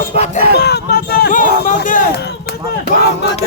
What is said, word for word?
Bomba! Bomba! Bomba!